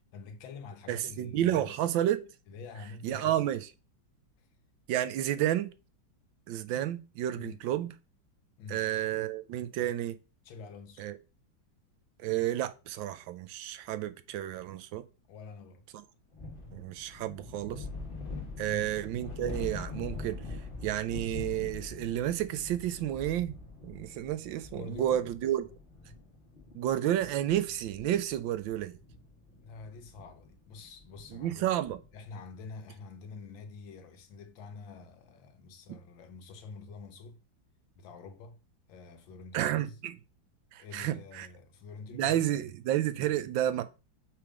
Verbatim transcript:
احنا بنتكلم على الحاجات بس دي لو ال- حصلت، اللي هي عمليه يا اه الجد. ماشي، يعني زيدان، زيدان يورجن مم. كلوب. مم. آه مين تاني؟ تشابي الونسو. آه آه لا بصراحة مش حابب تشابي ألونسو. ولا انا برضه. صح، مش حابه خالص. آه مين تاني ممكن؟ يعني اللي ماسك السيتي اسمه ايه؟ نس- ناسي اسمه، جوارديولا. جوارديولا. جوارديولا انا نفسي نفسي جوارديولا يجي. لا دي صعبة دي. بص بص يا دي معلم. صعبة. احنا عندنا احنا عندنا النادي، رئيس النادي بتاعنا آه، مستر المستشار مرتضى منصور بتاع اوروبا. آه، فلورنتينو بيريز. ال- آه، فلورنتينو ده عايز بيريز. ده عايز يتهرق ده.